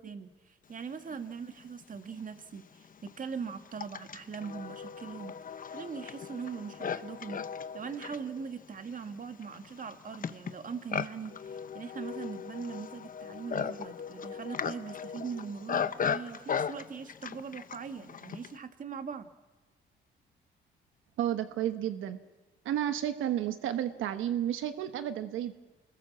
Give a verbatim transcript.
تاني. يعني مثلا بنعمل حصص توجيه نفسي، نتكلم مع الطلبة عن أحلامهم مشاكلهم، لازم يحسوا إن هم مش لوحدهم. كمان نحاول ندمج التعليم عن بعد مع أنشطة على الأرض، يعني لو أمكن يعني إن إحنا مثلا نتبنى نموذج التعليم المدمج اللي بيخلي الطالب يستفيد من المرونة الرقمية وفي نفس الوقت يعيش التجربة الواقعية، يعني يعيش الحاجتين مع بعض. هو ده كويس جدا. أنا شايفة إن مستقبل التعليم مش هيكون أبدا زي